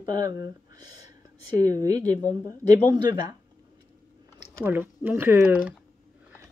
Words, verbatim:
pas, euh, c'est oui, des bombes, des bombes de bain. Voilà. Donc, euh,